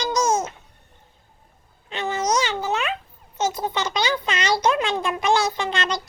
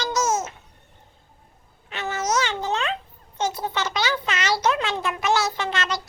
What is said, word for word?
అలాగే అందులో రుచికి సరిపడా సాల్ట్ మన దుంపలు వేసాం కాబట్టి